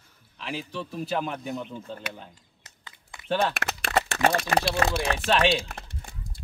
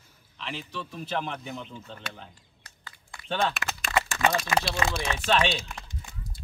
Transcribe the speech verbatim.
आणि तो तुमच्या माध्यमातून उतरलेला आहे. चला, मला तुमच्या बरोबर यायचं आहे.